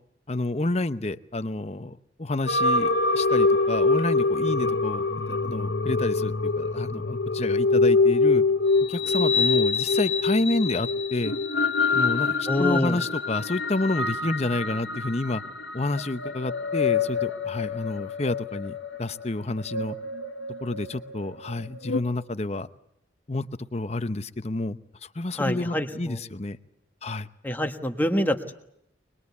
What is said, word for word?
あの、オンラインで、あの、お話ししたりとか、オンラインでこう、いいねとかを、いたあの、くれたりするっていうか、あの、こちらがいただいているお客様とも、実際対面で会って、その、なんかお貴重なおお。話とか、そういったものもできるんじゃないかなっていう風に今お話を伺って、それではい、あの、フェアとかに出すというお話のところでちょっと、はい、自うん。分の中では思ったところはあるんですけども、それはそはい、やれでまたいいではりそのすよね。はい。やはりその文面だとちょ